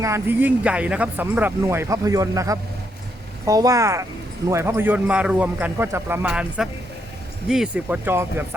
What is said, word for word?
งานที่ยิ่งใหญ่นะครับสำหรับหน่วยภาพยนตร์นะครับเพราะว่าหน่วยภาพยนตร์มารวมกันก็จะประมาณสักยี่สิบกว่าจอเกือบ